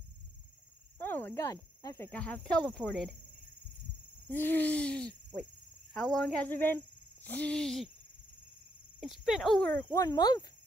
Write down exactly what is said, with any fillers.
Oh my god, I think I have teleported. Wait, how long has it been? It's been over one month.